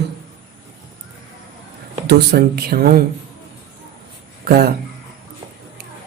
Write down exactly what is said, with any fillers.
दो संख्याओं का